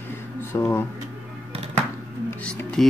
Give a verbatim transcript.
So still